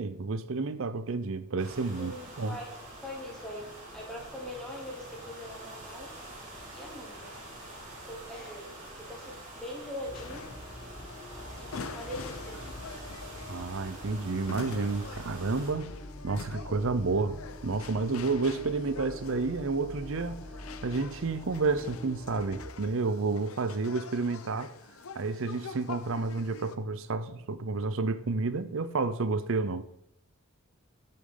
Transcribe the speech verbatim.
Eu vou experimentar qualquer dia. Parece ser muito bom. Faz, faz isso aí. Aí pra ficar melhor ainda você quiser normal. E a mão. Fica bem geladinho. Uma delícia. Ah, entendi. Imagino. Caramba. Nossa, que coisa boa. Nossa, mas eu vou, vou experimentar isso daí. Aí um outro dia a gente conversa, quem sabe. Né? Eu vou, vou fazer, vou experimentar. Aí se a gente se encontrar mais um dia para conversar, conversar sobre comida, eu falo se eu gostei ou não.